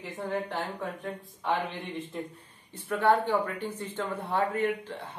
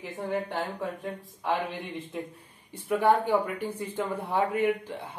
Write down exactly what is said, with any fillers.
where time constraints are very restricted. इस प्रकार के ऑपरेटिंग सिस्टम मतलब हार्ड रियल